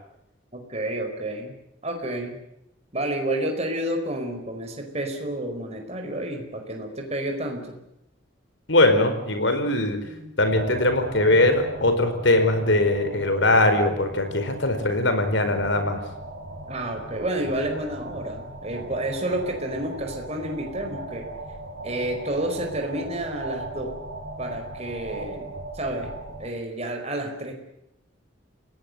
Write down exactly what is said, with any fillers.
Ok, ok, ok. Vale, igual yo te ayudo con, con ese peso monetario ahí, para que no te pegue tanto. Bueno, igual también tendremos que ver otros temas del horario, porque aquí es hasta las tres de la mañana nada más. Ah, ok. Bueno, igual es buena hora. Eh, pues eso es lo que tenemos que hacer cuando invitemos, que eh, todo se termine a las dos para que, ¿sabes? Eh, ya a las tres.